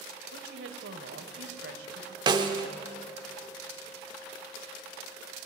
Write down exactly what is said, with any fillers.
Put your headphone on, please stretch.